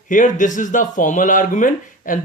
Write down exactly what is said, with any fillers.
Here this is the formal argument and